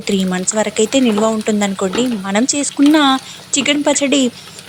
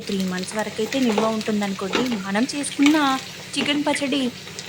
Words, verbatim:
Three months వరకు అయితే నిల్వ ఉంటుందనుకోండి. మనం చేసుకున్న చికెన్ పచ్చడి